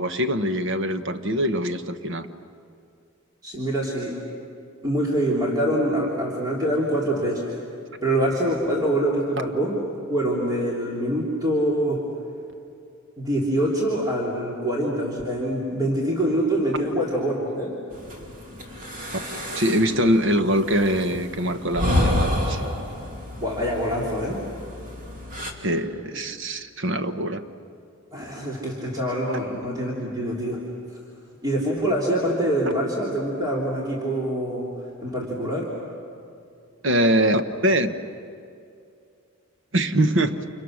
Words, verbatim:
o así cuando llegué a ver el partido y lo vi hasta el final. Sí, mira, sí, muy heavy. Marcaron, al, al final quedaron cuatro tres, pero el Barça, los cuatro goles que marcó fueron del minuto dieciocho al cuarenta, o sea, en veinticinco minutos metieron cuatro goles. ¿eh? Sí, he visto el, el gol que, que marcó la Buah, vaya golazo, ¿eh? Eh, es, es una locura. Es que este chaval no, no tiene sentido, tío. ¿Y de fútbol así, aparte del Barça, te gusta algún equipo en particular? Eh, a ver.